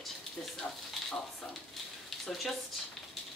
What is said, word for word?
this up also. So just